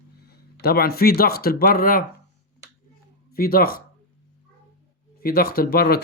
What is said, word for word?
طبعا في ضغط لبره، في ضغط في ضغط لبره